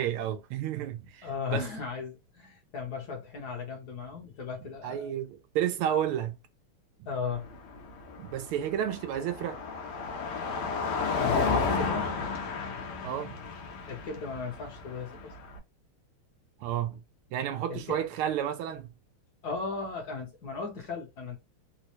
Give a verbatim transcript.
ايه او آه بس. عايز تعمل بقى شوية طحينة على جنب معاهم تبقى كده. ايوه كنت لسه هقول لك. اه بس هي كده مش تبقى زفرة. الكبدة. اه. الكبدة ما ينفعش تبقى أصلا. اه يعني ما احطش شوية الكبدة. خل مثلا. اه انا ما انا قلت خل انا.